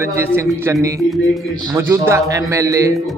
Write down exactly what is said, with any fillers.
ਰਣਜੀਤ ਸਿੰਘ ਚੰਨੀ ਮੌਜੂਦਾ M L A